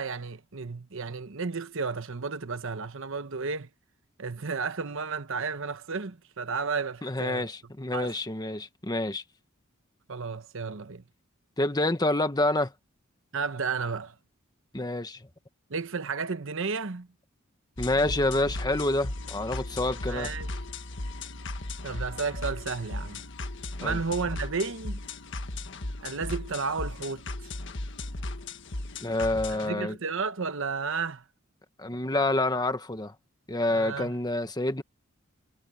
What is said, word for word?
يعني ند... يعني ندي اختيارات عشان برضه تبقى سهلة، عشان انا برضه ايه اخر مرة انت عارف انا خسرت، فتعالى بقى يبقى في اختيارات ماشي بس. ماشي ماشي ماشي. خلاص يلا بينا. تبدأ انت ولا أبدأ انا؟ هبدأ انا بقى. ماشي. ليك في الحاجات الدينية. ماشي يا باشا، حلو ده، هناخد ثواب كمان. ماشي. طب ده هسألك سؤال سهل يا عم. من هو النبي الذي ابتلعه الحوت؟ اديك آه... اختيارات ولا ها؟ لا لا، انا عارفه ده. آه... ها. كان سيدنا